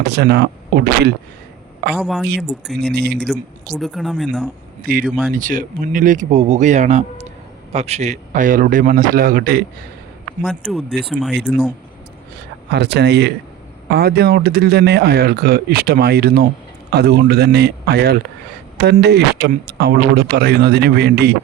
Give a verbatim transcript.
അർച്ചന ഒടുവിൽ ആ വാങ്ങിയ ബുക്ക് എങ്ങനെയെങ്കിലും കൊടുക്കണമെന്ന് തീരുമാനിച്ച് മുന്നിലേക്ക് പോവുകയാണ്. പക്ഷേ അയാളുടെ മനസ്സിലാകട്ടെ മറ്റു ഉദ്ദേശമായിരുന്നു. അർച്ചനയെ ആദ്യ നോട്ടത്തിൽ തന്നെ അയാൾക്ക് ഇഷ്ടമായിരുന്നു. അതുകൊണ്ട് തന്നെ അയാൾ തൻ്റെ ഇഷ്ടം അവളോട് പറയുന്നതിന് വേണ്ടി